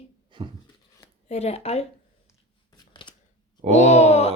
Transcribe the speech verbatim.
Real. O,